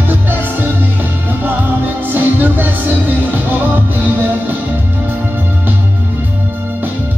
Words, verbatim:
the best of me. Come on and take the rest of me. Oh, baby.